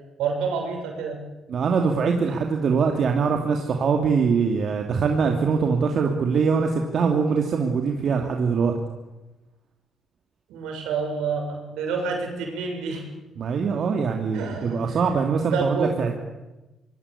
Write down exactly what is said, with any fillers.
وارقام عبيطه كده. ما انا دفعتي لحد دلوقتي يعني اعرف ناس صحابي آه، دخلنا ألفين وتمنتاشر الكليه وانا سبتها وهم لسه موجودين فيها لحد دلوقتي. ما شاء الله، دي دفعه التنين دي. ما هي اه يعني بتبقى صعبه يعني مثلا بقول لك طب في